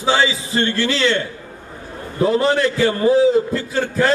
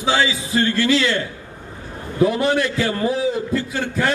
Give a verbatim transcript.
Sırginiye, Domaneke, Mo, Pikir,